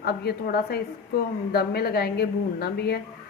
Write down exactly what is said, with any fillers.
अब ये थोड़ा सा इसको हम दम में लगाएंगे, भूनना भी है।